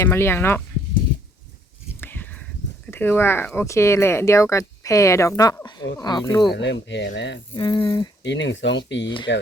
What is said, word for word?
มาเลี้ยงเนาะก็ถือว่าโอเคแหละเดี๋ยวก็แผ่ดอกเนาะออกลูกเริ่มแผ่แล้วอืมปีหนึ่งสองปีก็